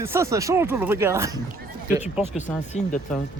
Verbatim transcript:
Ça, ça change le regard. Est-ce que tu penses que c'est un signe d'être